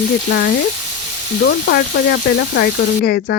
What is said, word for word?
घेतला आहे. दोन पार्टमध्ये आपल्याला फ्राय करून घ्यायचा